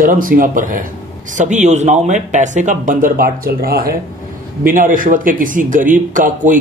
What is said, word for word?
चरम सीमा पर है। सभी योजनाओं में पैसे का बंदरबाट चल रहा है। बिना रिश्वत के किसी गरीब का कोई